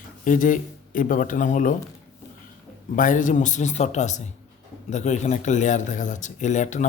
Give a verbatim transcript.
এই যে এই ব্যাপারটার নাম হলো বাইরে যে মসৃণ স্তরটা আছে, দেখো এখানে একটা লেয়ার দেখা যাচ্ছে, এই লেয়ারটার নাম